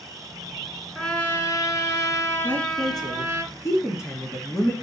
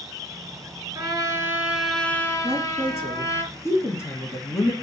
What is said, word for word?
Quite cultural, he contended that women